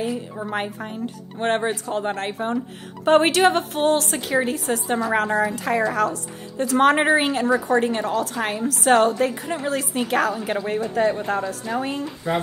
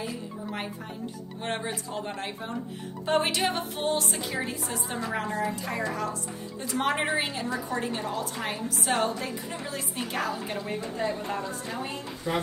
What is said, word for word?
or MyFind, whatever it's called on iPhone. But we do have a full security system around our entire house that's monitoring and recording at all times. So they couldn't really sneak out and get away with it without us knowing.